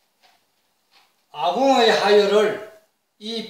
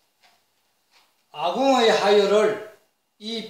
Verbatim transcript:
아궁의 하혈을 이